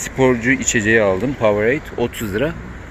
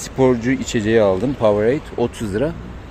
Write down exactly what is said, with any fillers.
Sporcu içeceği aldım. Powerade otuz lira.